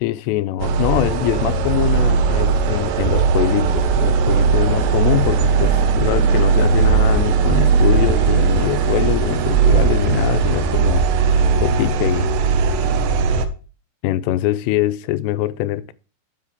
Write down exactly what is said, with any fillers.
Sí, sí, no, no, es, y es más común en, en- en los pueblitos. En los pueblitos es más común porque pues tú sabes que no se hace nada ni con estudios ni de suelos ni estructurales ni nada, sino como copy y pegue. Entonces sí es, es mejor tener